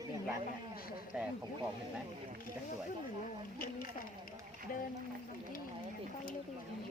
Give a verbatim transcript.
เรียกร้านเนี่ยแต่ผมบอกเห็นไหมมันจะสวยเดินที่